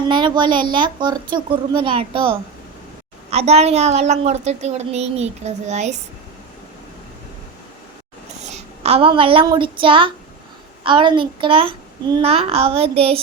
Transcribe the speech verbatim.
അണ്ണനെ പോലെയല്ല, കുറച്ച് കുറുമ്പനാട്ടോ. അതാണ് ഞാൻ വെള്ളം കൊടുത്തിട്ട് ഇവിടെ നീങ്ങിയിരിക്കുന്നത് ഗൈസ്. അവൻ വെള്ളം കുടിച്ചാൽ അവിടെ നിൽക്കണ നിന്നാൽ അവൻ ദേഷ്യം